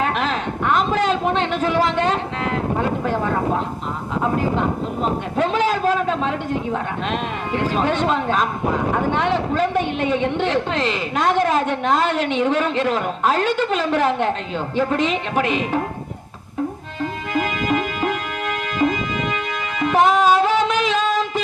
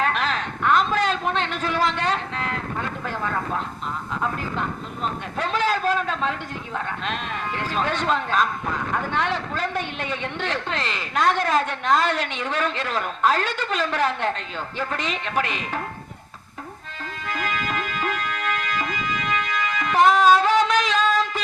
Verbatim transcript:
ஆம்பளையால் போனா என்ன சொல்லுவாங்க? மலட்டு பையன் வராப்பா அப்படின்னா சொல்லுவாங்க. பொம்பளையால் போனா மலட்டு சிரிக்கி வரா இப்படி பேசுவாங்க. அதனால குழந்தை இல்லையே என்று நாகராஜன் நாகன் இருவரும் இருவரும் அழுது புலம்புறாங்க. ஐயோ எப்படி எப்படி பாவமெல்லாம்